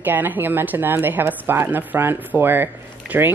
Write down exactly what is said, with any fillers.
Again, I think I mentioned them. They have a spot in the front for drinks.